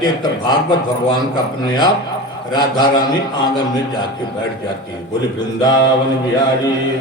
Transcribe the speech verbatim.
एक तो भागवत भगवान का अपने आप राधा रानी आंगन में जाके बैठ जाती है। बोले वृंदावन बिहारी।